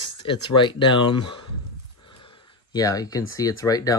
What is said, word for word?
It's right down, yeah, you can see it's right down